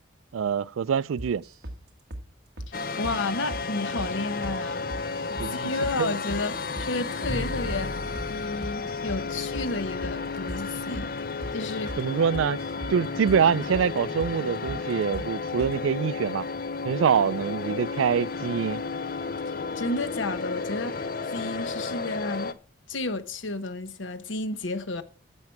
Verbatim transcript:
呃，核酸数据。哇，那你好厉害啊！因为我觉得是特别特别嗯有趣的一个东西，就是怎么说呢？就是基本上你现在搞生物的东西，就除了那些医学嘛，很少能离得开基因。真的假的？我觉得基因是世界上最有趣的东西了，基因结合。